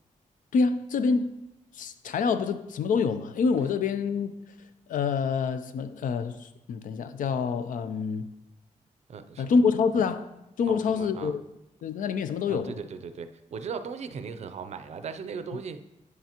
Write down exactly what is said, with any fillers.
对呀，这边材料不是什么都有嘛？因为我这边呃什么呃嗯，等一下叫嗯嗯，呃中国超市啊，中国哦，超市中国啊，呃那里面什么都哦，对对有。对对对，我知道东西肯定很好买了，但是那个东西。